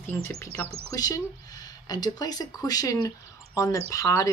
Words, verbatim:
thing to pick up a cushion and to place a cushion on the part